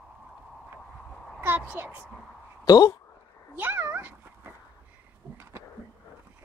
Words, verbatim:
Cupcakes. Tuh?